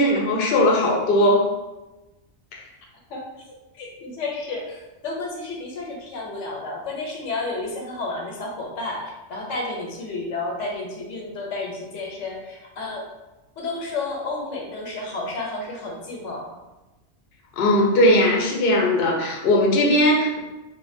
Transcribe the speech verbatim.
然后瘦了好多。的确是，德国其实的确是偏无聊的，关键是你要有一些很好玩的小伙伴，然后带着你去旅游，带着你去运动，带着你去健身。呃，不都说欧美都是好山好水好寂寞？嗯，对呀，是这样的。我们这边